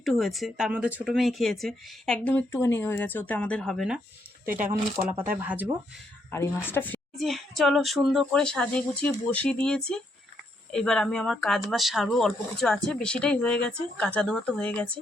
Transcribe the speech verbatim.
একটু হয়েছে, তার মধ্যে ছোটো মেয়ে খেয়েছে, একদম একটুখানি হয়ে গেছে, ওতে আমাদের হবে না। তো এটা এখন আমি কলা পাতায় ভাজবো। আর এই মাছটা ফ্রিজে চলো সুন্দর করে সাজিয়ে গুছিয়ে বসিয়ে দিয়েছি। এবার আমি আমার কাজ বাজ সারবো, অল্প কিছু আছে, বেশিটাই হয়ে গেছে, কাঁচা ধোয়া তো হয়ে গেছে।